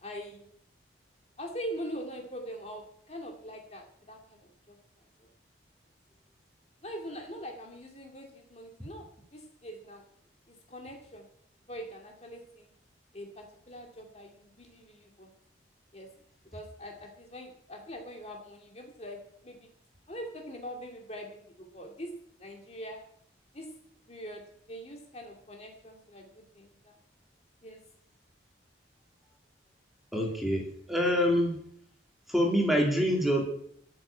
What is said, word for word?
I I'll say money was not a problem. I'll kind of like that that kind of job for myself. Not even like not like I'm using going to use money. You know, these days now it's connection before you can actually see a particular job that you really really want. Yes, because at, at least when I feel like when you have money, you'll be able to like maybe I'm not even talking about maybe bribing people, but this Nigeria, this period, they use kind of connections to like do things that since Okay. Um, for me, my dream job.